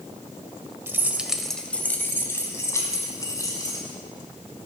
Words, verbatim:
(no speech)